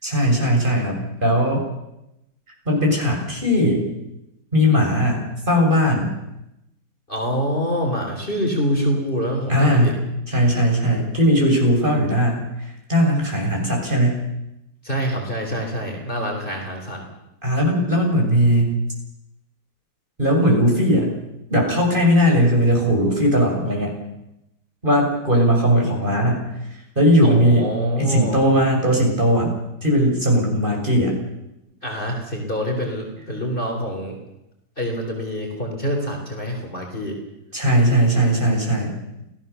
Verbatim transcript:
ใช่ใช่ใช่ครับแล้วมันเป็นฉากที่มีหมาเฝ้าบ้านอ๋อหมาชื่อชูชูแล้วผมอ่าจำไม่ผิดใช่ใช่ใช่ที่มีชูชูเฝ้าอยู่ด้านด้านร้านขายอาหารสัตว์ใช่ไหมใช่ครับใช่ใช่ใช่หน้าร้านขายอาหารสัตว์อ่าแล้วมันแล้วมันเหมือนมีแล้วเหมือนลูฟี่อ่ะแบบเข้าใกล้ไม่ได้เลยคือมันจะขู่ลูฟี่ตลอดอะไรเงี้ยว่ากลัวจะมาขโมยของร้านอ่ะแล้วอยู่อ๋อๆมีไอ้สิงโตมาตัวสิงโตอ่ะที่เป็นสมุนของมากี้อ่ะอ่าฮะสิงโตที่เป็นเป็นลูกน้องของไอ้มันจะมีคนเชิดสัตว์ใช่ไหมของมากี้ ใช่ใช่ใช่ใช่ใช่